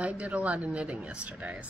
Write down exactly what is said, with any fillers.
I did a lot of knitting yesterday.